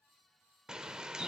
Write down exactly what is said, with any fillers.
(no speech)